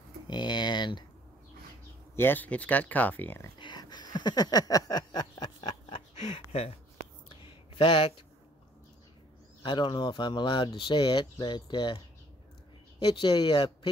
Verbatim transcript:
And yes, it's got coffee in it. In fact, I don't know if I'm allowed to say it, but uh, it's a uh,